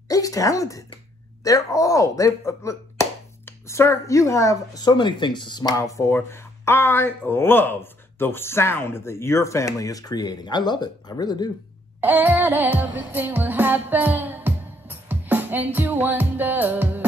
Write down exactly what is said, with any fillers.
He's talented. They're all, they uh, look, sir, you have so many things to smile for. I love the sound that your family is creating. I love it. I really do. And everything will happen, and you wonder